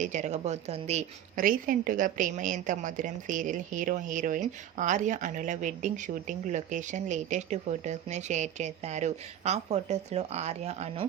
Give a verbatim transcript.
జరగబోతోంది. రీసెంట్గా ప్రేమ ఎంత మధురం serial hero heroine Arya అనుల wedding shooting location latest ఫొటోస్ని షేర్ చేశారు. ఆ ఫొటోస్లో ఆర్య అను